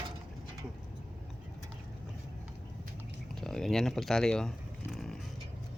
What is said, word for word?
So ganyan ang pagtali oh.